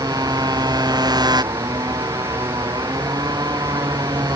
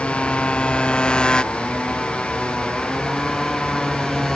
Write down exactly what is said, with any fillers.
(no speech)